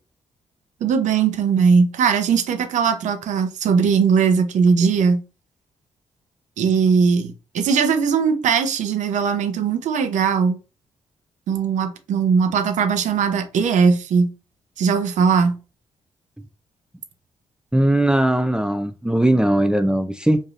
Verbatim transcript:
Tudo bem também. Cara, a gente teve aquela troca sobre inglês aquele dia e esses dias eu fiz um teste de nivelamento muito legal numa, numa plataforma chamada E F. Você já ouviu falar? Não, não, não vi não, ainda não, vi sim.